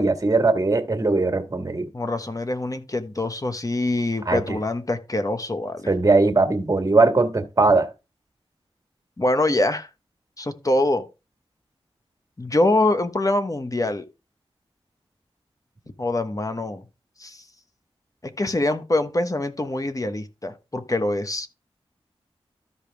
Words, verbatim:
Y así de rapidez es lo que yo respondería. Con razón eres un inquietoso así, Ay, petulante, asqueroso, vale. Soy de ahí, papi. Bolívar con tu espada. Bueno, ya. Eso es todo. Yo, un problema mundial. Joder, hermano. Es que sería un, un pensamiento muy idealista, porque lo es.